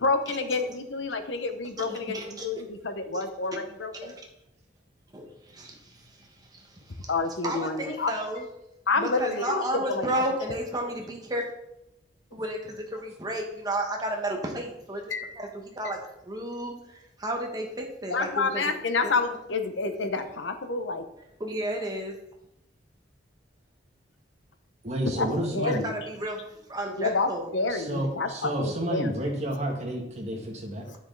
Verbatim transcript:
broken again easily? Like, can it get re-broken again easily because it was already broken? Oh, it's I would think so. I'm but if my arm was broke and they told me to be careful with it because it could re-break, you know, I, I got a metal plate, so it just depends. So he got like screws. How did they fix it? That's like, why I'm asking. That's how. Is, is, is that possible? Like, yeah, it is. Wait, so what is it's gotta be real um, gentle. So, so if somebody break your heart, could they could they fix it back?